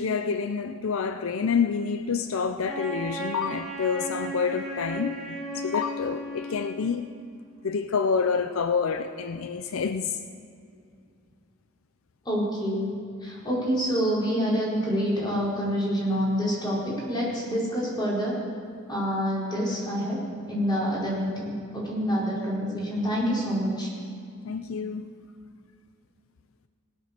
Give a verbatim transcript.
we are giving to our brain, and we need to stop that illusion at uh, some point of time so that uh, it can be recovered or recovered in any sense. Okay. Okay, so we had a great uh, conversation on this topic. Let's discuss further uh, this ahead in the other meeting. Okay, in the other conversation. Thank you so much. Thank you.